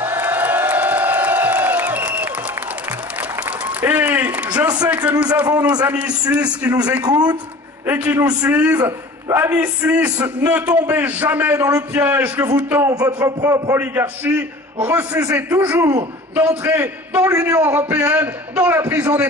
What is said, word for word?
Et je sais que nous avons nos amis suisses qui nous écoutent et qui nous suivent. Amis suisses, ne tombez jamais dans le piège que vous tend votre propre oligarchie. Refusez toujours d'entrer dans l'Union européenne, dans la prison des